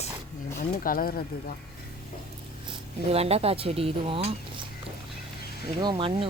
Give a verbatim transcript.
மண் கலகிறது தான். இது வெண்டைக்காய் செடி, இதுவும் இதுவும் மண்